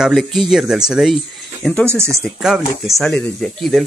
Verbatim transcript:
cable Killer del C D I. Entonces este cable que sale desde aquí del